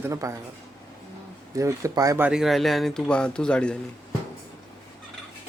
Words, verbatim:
ना पायावर. जे फक्त पाय बारीक राहिले आणि तू तू जाडी झाली.